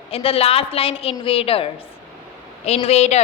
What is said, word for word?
In the last line, invaders. Invaders.